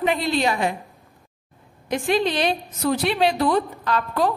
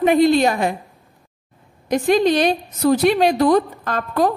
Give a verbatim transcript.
नहीं लिया है, इसीलिए सूजी में दूध आपको